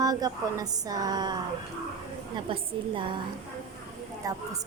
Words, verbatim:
Umaga po nasa labas sila. Tapos